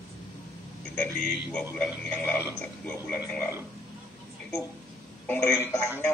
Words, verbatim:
kita di dua bulan yang lalu, dua bulan yang lalu itu pemerintahnya